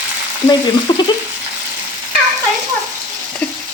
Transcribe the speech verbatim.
Maybe.